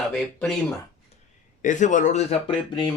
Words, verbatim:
B'. Ese valor de esa P',